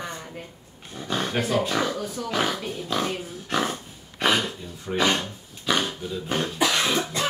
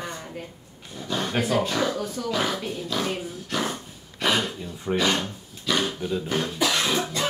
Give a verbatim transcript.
Ah, then. That's and all. The throat also was a bit inflamed. A bit inflamed. Better do it.